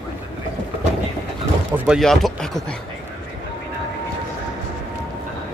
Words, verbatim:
Ho sbagliato, ecco qua.